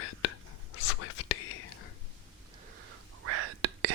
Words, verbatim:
Red Swifty. Red